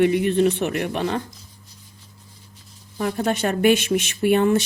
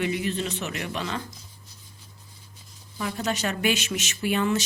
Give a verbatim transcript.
Böyle yüzünü soruyor bana. Arkadaşlar beşmiş bu, yanlış.